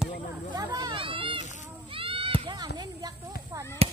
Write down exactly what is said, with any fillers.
Jangan nih lihat tuh,